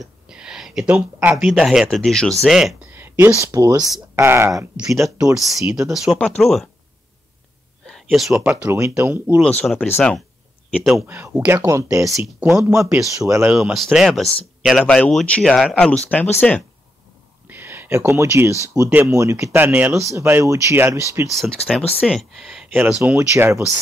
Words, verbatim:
Então, a vida reta de José expôs a vida torcida da sua patroa. E a sua patroa, então, o lançou na prisão. Então, o que acontece? Quando uma pessoa ela ama as trevas, ela vai odiar a luz que está em você. É como diz, o demônio que está nelas vai odiar o Espírito Santo que está em você. Elas vão odiar você.